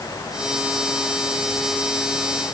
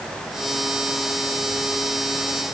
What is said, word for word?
(no speech)